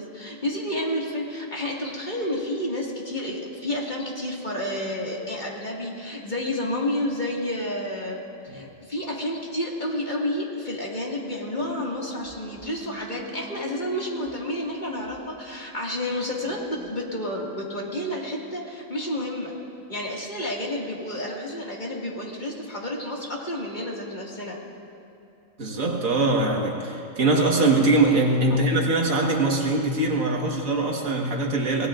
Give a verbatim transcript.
يا سيدي اعمل فيلم. إحنا أنت متخيل إن في ناس كتير، في أفلام كتير فر آآ أجنبي زي The Mummy وزي في أفلام كتير أوي، أوي في الأجانب بيعملوها عن مصر عشان يدرسوا حاجات إحنا أساسًا مش مهتمين إن إحنا نعرفها، عشان المسلسلات بت بتو بتوجهنا لحتة مش مهمة. يعني أساسًا الأجانب بيبقوا أنا باحس إن الأجانب بيبقوا interested في حضارة مصر أكتر مننا ذات نفسنا. بالظبط اه يعني في ناس اصلا بتيجي، يعني انت هنا في ناس عندك مصريين كتير ما يعرفوش يزوروا اصلا الحاجات اللي هي